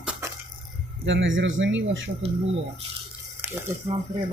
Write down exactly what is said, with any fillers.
Да не зрозуміло, що тут було. Якось нам треба